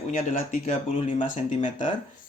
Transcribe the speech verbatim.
U-nya adalah tiga puluh lima sentimeter,